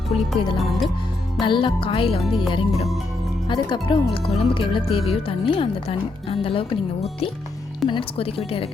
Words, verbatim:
புளிப்பு இதெல்லாம் வந்து நல்லா காயில் வந்து இறங்கிடும். அதுக்கப்புறம் உங்களுக்கு குழம்புக்கு எவ்வளோ தேவையோ தண்ணி அந்த தண்ணி அந்த அளவுக்கு நீங்கள் ஊற்றி மினிட்ஸ் கொதிக்க விட்டு இறக்கி